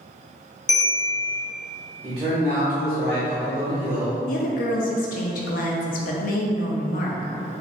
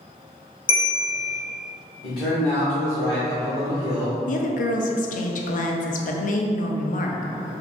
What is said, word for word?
He turned now to his right up a little hill. The other girls exchanged glances but made no remark.